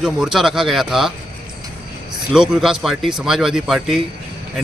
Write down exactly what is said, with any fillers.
जो मोर्चा रखा गया था, लोक विकास पार्टी, समाजवादी पार्टी